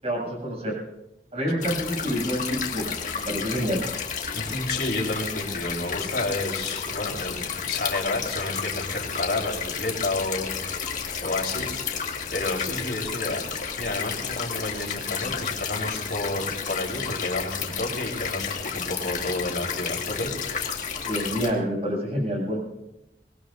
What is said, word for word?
Я вам запомнил цвет. A me gusta mucho que vivo en México, para que vengan. Sí, yo también coincido. Me gusta, es, bueno, sale racho, no empiezas a preparar la bicicleta o, o así. Pero sí, sí, es ideal. Sí, además, cuando vayamos exactamente, pasamos por, por allí, porque damos un toque y dejamos un poco todo de la ciudad. Entonces, y el día me parece genial, bueno.